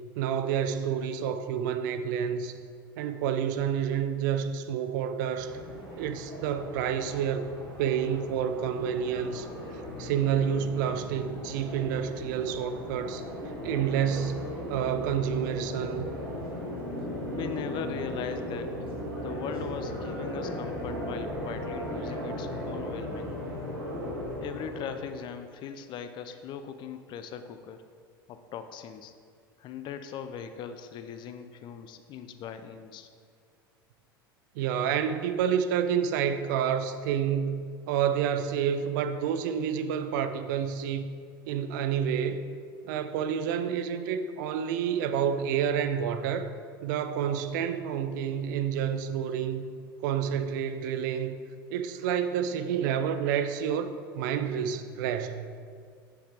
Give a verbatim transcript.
Now their stories of human negligence and pollution isn't just smoke or dust, it's the price we are paying for convenience, single use plastic, cheap industrial shortcuts, endless uh, consumerism. We never realized that the world was giving us comfort while quietly losing its overwhelming. Every traffic jam feels like a slow cooking pressure cooker of toxins, hundreds of vehicles releasing fumes inch by inch. Yeah, and people stuck inside cars think oh, they are safe, but those invisible particles seep in anyway. Uh, pollution isn't it only about air and water? The constant honking, engines roaring, concentrate drilling. It's like the city never lets your mind res- rest.